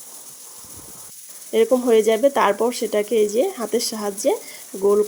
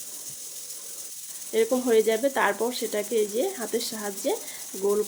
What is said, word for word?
এরকম হয়ে যাবে। তারপর সেটাকে এই যে হাতের সাহায্যে গোল